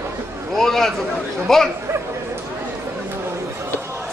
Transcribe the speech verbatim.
Hold on, Jamal.